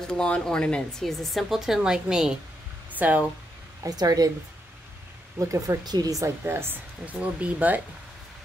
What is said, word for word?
lawn ornaments. He's a simpleton like me. So I started looking for cuties like this. There's a little bee butt.